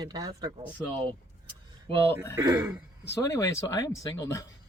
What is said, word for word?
Fantastical. So, well, so anyway, so I am single now.